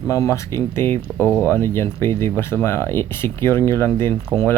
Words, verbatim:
mga masking tape o ano dyan, pwede basta ma-secure nyo lang din. Kung wala